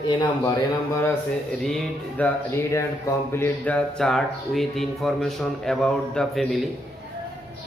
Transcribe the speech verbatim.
A number, A number আছে read the read and complete the chart with information about the family.